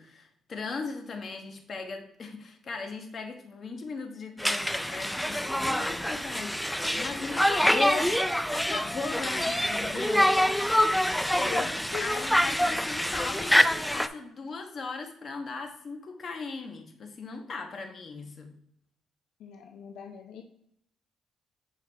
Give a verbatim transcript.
Trânsito também, a gente pega... Cara, a gente pega tipo vinte minutos de trânsito. Duas horas pra andar cinco quilômetros. Tipo assim, não dá pra mim isso. Não, não dá mesmo.